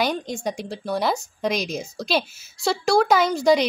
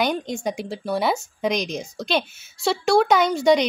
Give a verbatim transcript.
line is nothing but known as radius. Okay, so two times the